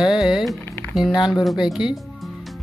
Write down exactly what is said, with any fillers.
है निन्यानवे रुपये की